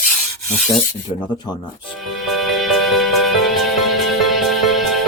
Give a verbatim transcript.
Now set into another time lapse.